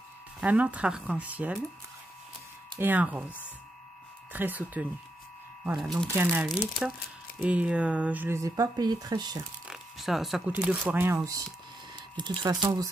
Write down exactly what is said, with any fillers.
un autre arc-en-ciel et un rose très soutenu. Voilà, donc il y en a huit et euh, je les ai pas payés très cher. Ça, ça coûtait deux fois rien aussi. De toute façon, vous